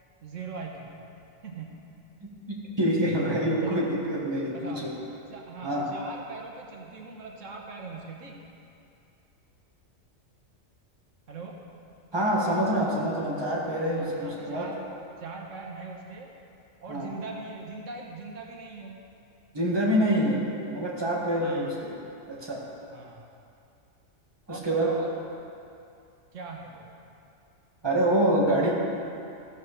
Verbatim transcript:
Zero icon ठीक है भाई, कोई दिक्कत नहीं। हाँ, चार पैरों पे चलती हूँ, मतलब चार पैर हैं उसके, ठीक। हेलो, हाँ समझ रहा हूँ, समझ रहा हूँ, चार पैर है उसके, उसके बाद चार पैर है उसके, और हाँ। जिंदा भी है, जिंदा जिंदा भी नहीं है, जिंदा भी नहीं है, मगर चार पैर है उसके। अच्छा, उसके बाद क्या है? अरे वो गाड़ी